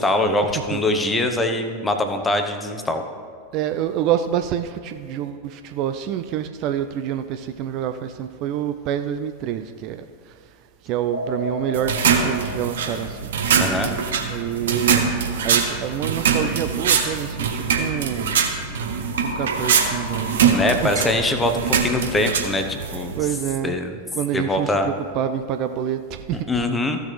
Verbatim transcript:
instalo, eu jogo tipo um, dois dias, aí mata a vontade e desinstalo. É, eu, eu gosto bastante de, fute- de jogo de futebol assim, que eu instalei outro dia no P C que eu não jogava faz tempo, foi o PES dois mil e treze, que é, que é o, pra mim, o melhor que eles já lançaram assim. Uhum. E aí, é uma nostalgia boa, sabe, assim, tipo um, um catorze, assim, né? Parece que a gente volta um pouquinho no tempo, né, tipo... Pois é, cê, quando a gente volta... não se preocupava em pagar boleto. Uhum.